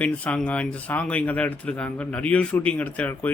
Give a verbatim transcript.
பெண் சாங்கா இந்த சாங்கை இங்கே தான் எடுத்திருக்காங்க. நிறைய ஷூட்டிங் எடுத்த கோயில்.